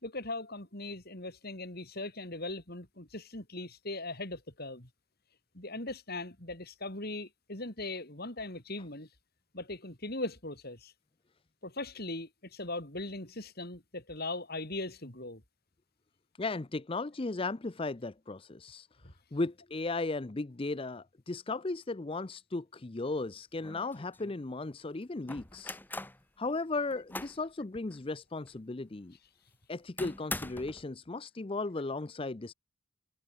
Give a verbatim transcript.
Look at how companies investing in research and development consistently stay ahead of the curve. They understand that discovery isn't a one time achievement, but a continuous process. Professionally, it's about building systems that allow ideas to grow. Yeah, and technology has amplified that process. With A I and big data, discoveries that once took years can now happen in months or even weeks. However, this also brings responsibility. Ethical considerations must evolve alongside this.